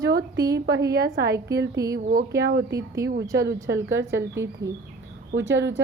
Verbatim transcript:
जो तिपहिया साइकिल थी वो क्या होती थी, उछल उछल कर चलती थी। उछल उछल